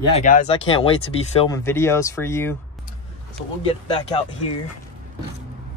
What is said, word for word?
yeah, guys, I can't wait to be filming videos for you. So we'll get back out here.